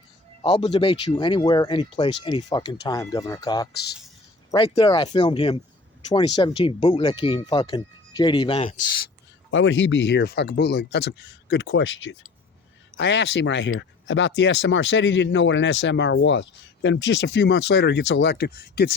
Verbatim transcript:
I'll debate you anywhere, any place, any fucking time, Governor Cox. Right there, I filmed him twenty seventeen bootlicking fucking J D Vance. Why would he be here fucking bootlicking? That's a good question. I asked him right here about the S M R. Said he didn't know what an S M R was. Then just a few months later, he gets elected, gets